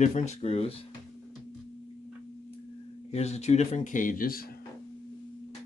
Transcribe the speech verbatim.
different screws. Here's the two different cages.